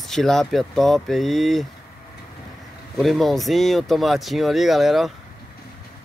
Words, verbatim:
Tilápia top aí. Com limãozinho, tomatinho ali, galera, ó.